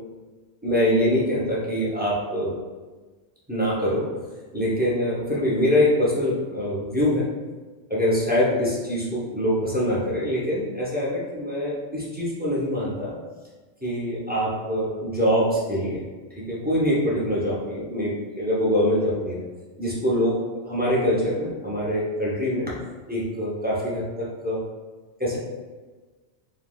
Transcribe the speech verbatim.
मैं ये नहीं कहता कि आप ना करो, लेकिन फिर भी मेरा एक पर्सनल अ, व्यू है, अगर शायद इस चीज़ को लोग पसंद ना करें, लेकिन ऐसा है ना कि मैं इस चीज़ को नहीं मानता कि आप जॉब्स के लिए, ठीक है, कोई भी एक पर्टिकुलर जॉब के लिए, मे बी अगर वो गवर्नमेंट जॉब नहीं है, जिसको लोग हमारे कल्चर में, हमारे कंट्री में एक काफ़ी हद तक कह सकते हैं